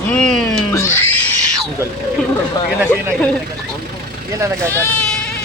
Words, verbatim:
Hmm. Sige na, sige na. Sige na, nagagat.